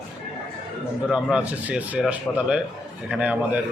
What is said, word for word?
বন্ধুরা, আমরা আছি সিএসসি হাসপাতালে। এখানে আমাদের